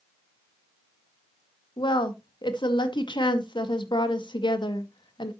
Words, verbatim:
Well, it's a lucky chance that has brought us together, and